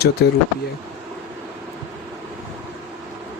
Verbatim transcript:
પંચોતેર રૂપિયા.